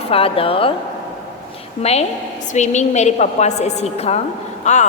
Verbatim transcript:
Father. मैं swimming मेरे पापा से सीखा।